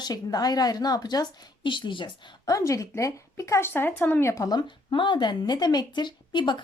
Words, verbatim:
şeklinde ayrı ayrı ne yapacağız? İşleyeceğiz. Öncelikle birkaç tane tanım yapalım. Maden ne demektir? Bir bakalım.